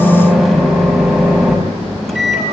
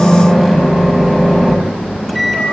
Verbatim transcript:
(no speech)